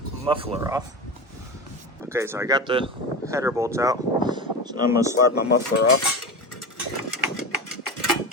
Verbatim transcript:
muffler off. Okay, so I got the header bolts out, so I'm going to slide my muffler off.